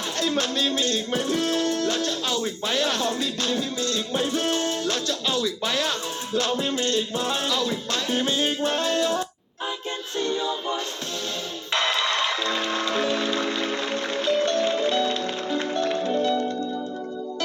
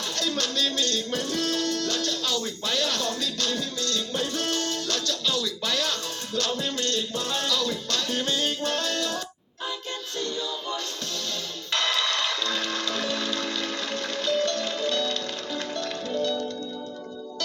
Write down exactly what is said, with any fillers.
ไอ้มันนี่มีอีกไหมพี่เราจะเอาอีกไหมอะของดีๆพี่มีอีกไหมพี่เราจะเอาอีกไหมอะเราไม่มีอีกไหมเอาอีกไหมพี่มีอีกไหม I can see your voice